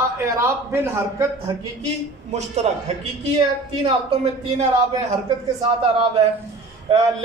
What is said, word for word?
एराब bill हरकत हकीकी मुश्तरक, हकीकी है तीन हालतों में तीन एराब है, हरकत के साथ एराब है।